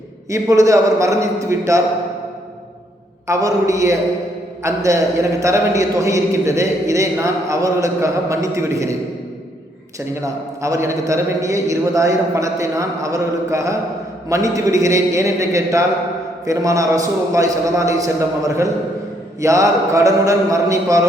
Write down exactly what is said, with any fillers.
இப்பொழுது அவர் மரணித்து விட்டார். அவருடைய அந்த எனக்கு தர வேண்டிய தொகை இருக்கின்றது, இதை நான் அவர்களுக்காக மன்னித்து விடுகிறேன். சரிங்களா? அவர் எனக்கு தர வேண்டிய இருபதாயிரம் பணத்தை நான் அவர்களுக்காக மன்னித்து விடுகிறேன். ஏனென்று கேட்டால், பெருமானார் ரசூலுல்லாஹி ஸல்லல்லாஹு அலைஹி வஸல்லம் அவர்கள் யார் கடனுடன் மரணிப்பாரோ